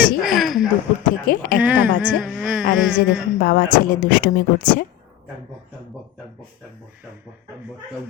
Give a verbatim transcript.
যাচ্ছি। এখন দুপুর থেকে একটা বাজে, আর এই যে দেখুন বাবা ছেলে দুষ্টুমি করছে।